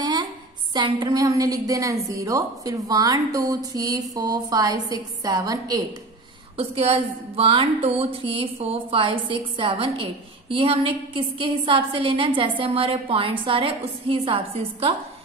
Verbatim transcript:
हैं, सेंटर में हमने लिख देना जीरो, फिर one two three four five six seven eight, उसके बाद one two three four five six seven eight. ये हमने किसके हिसाब से लेना है, जैसे हमारे पॉइंट्स आ रहे हैं उस हिसाब से इसका